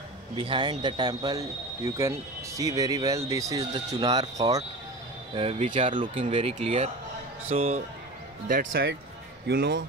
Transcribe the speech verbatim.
Behind the temple you can see very well, this is the Chunar fort, uh, which are looking very clear. So that side, you know,